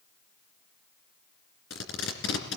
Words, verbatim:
(no speech)